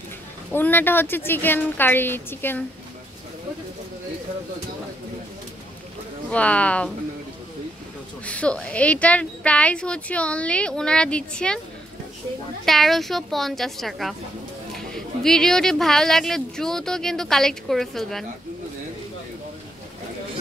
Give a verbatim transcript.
ওন্নাটা হচ্ছে chicken curry, chicken. Wow, so এইটার প্রাইস হচ্ছে অনলি ওনারা দিচ্ছেন তেরোশো পঞ্চাশ টাকা। ভিডিওটি ভালো লাগলে দ্রুত কিন্তু কালেক্ট করে ফেলবেন।